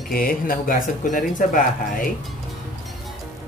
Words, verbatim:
Okay, nahugasan ko na rin sa bahay.